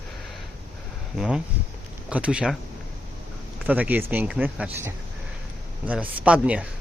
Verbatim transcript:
No. Kotusia. Kto taki jest piękny? Patrzcie. Zaraz spadnie.